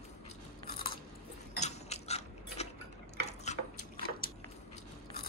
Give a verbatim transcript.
(no speech)